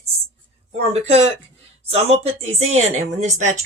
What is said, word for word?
for them to cook. So I'm going to put these in, and when this batch